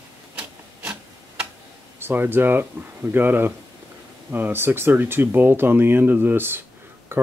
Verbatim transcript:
Slides out. We got a, a six thirty-two bolt on the end of this